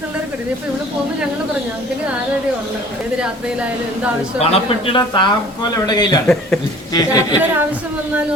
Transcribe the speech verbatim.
രാത്രിയിലായാലും എന്താവശ്യം ആവശ്യം വന്നാലും